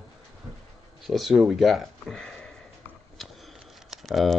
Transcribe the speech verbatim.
So let's see what we got. Uh,